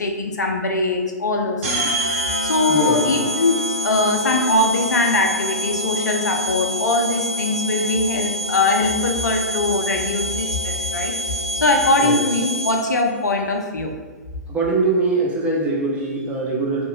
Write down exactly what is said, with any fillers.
taking some breaks, all those things. So Yes. even uh, some hobbies and activities, social support, all these things will be help, uh, helpful for to reduce the stress, right? So according to Yes. you, what's your point of view? According to me, exercise regularly, uh, regular